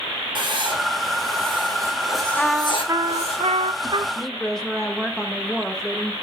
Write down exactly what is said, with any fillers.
Negroes were at work on the wharf loading